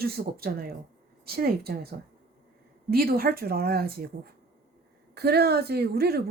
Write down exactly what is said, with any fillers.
줄 수가 없잖아요. 신의 입장에서. 니도 할 줄 알아야지 이거. 그래야지 우리를